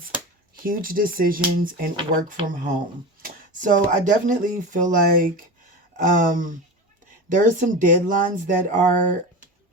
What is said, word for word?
huge decisions, and work from home. So I definitely feel like um, there are some deadlines that are